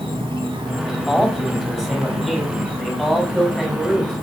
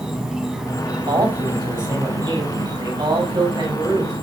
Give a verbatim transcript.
All humans are the same like you. They all kill kangaroos.